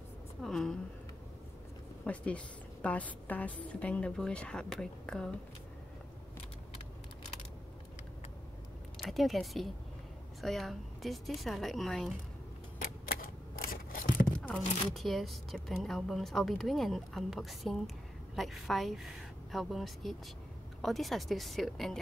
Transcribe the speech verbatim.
Um, what's this? Bastas, Bang the Bush, Heartbreaker. I think you can see. So yeah, these these are like my um B T S Japan albums. I'll be doing an unboxing, like five albums each. All these are still sealed and they're